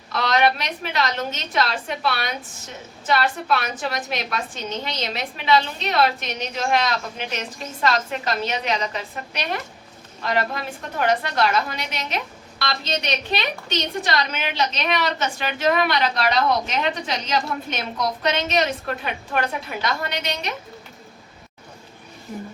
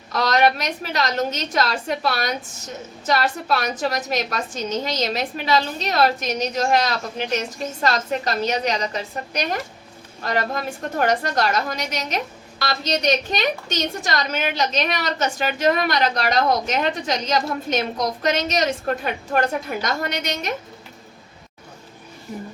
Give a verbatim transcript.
और अब मैं इसमें डालूंगी चार से पाँच चार से पाँच चम्मच मेरे पास चीनी है, ये मैं इसमें डालूंगी। और चीनी जो है आप अपने टेस्ट के हिसाब से कम या ज़्यादा कर सकते हैं। और अब हम इसको थोड़ा सा गाढ़ा होने देंगे। आप ये देखें तीन से चार मिनट लगे हैं और कस्टर्ड जो है हमारा गाढ़ा हो गया है। तो चलिए अब हम फ्लेम को ऑफ करेंगे और इसको थोड़ा सा ठंडा होने देंगे।